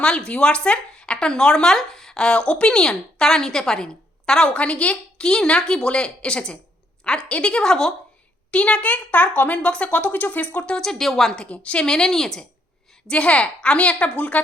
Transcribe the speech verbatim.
Normal ভিউয়ার্সের একটা normal opinion তারা নিতে পারেনি। তারা ওখানে গিয়ে কি না কি বলে এসেছে। আর এদিকে ভাবো টিনাকে তার কমেন্ট বক্সে কত কিছু ফেস করতে হচ্ছে ডে ওয়ান থেকে। সে মেনে নিয়েছে যে হ্যাঁ আমি একটা ভুল কাজ